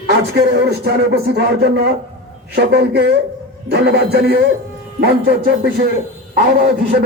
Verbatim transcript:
আজকের এই অনুষ্ঠানে উপস্থিত হওয়ার জন্য সকলকে ধন্যবাদ জানিয়ে মঞ্চ চব্বিশের আহ্বায়ক হিসেবে